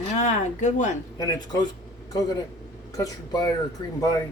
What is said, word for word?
Ah, good one. And it's co coconut custard pie or cream pie.